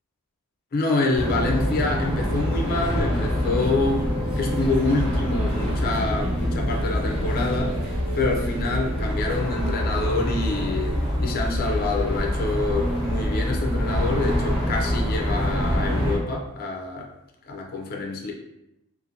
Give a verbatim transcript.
No, el Valencia empezó muy mal, empezó que estuvo último mucha, mucha parte de la temporada, pero al final cambiaron de entrenador y, y se han salvado. Lo ha hecho muy bien este entrenador, de hecho casi lleva a Europa, a, a la Conference League.